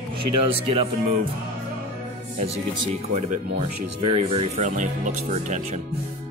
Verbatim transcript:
She does get up and move, as you can see, quite a bit more. She's very, very friendly and looks for attention.